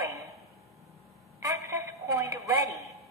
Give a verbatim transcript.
Access point ready.